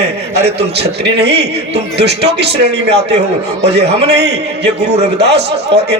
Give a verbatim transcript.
अरे तुम क्षत्रिय नहीं, तुम दुष्टों की श्रेणी में आते हो। और ये हम नहीं, ये गुरु रविदास और